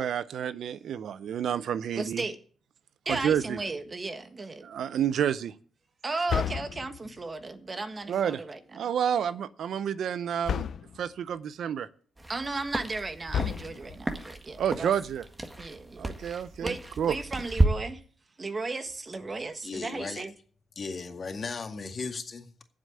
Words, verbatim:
I currently, you know, I'm from Haiti. What state? Yeah, oh, I same way, but yeah, go ahead. Uh, in Jersey. Oh, okay, okay. I'm from Florida, but I'm not in Florida, Florida right now. Oh, wow. I'm, I'm going to be there in uh, first week of December. Oh, no, I'm not there right now. I'm in Georgia right now. Yeah. Oh, Georgia. Yeah, yeah. Okay, okay. Wait, cool. Where you from, Leroy? Leroyus? Leroyus? Is yeah, that how right, you say it? Yeah, right now I'm in Houston.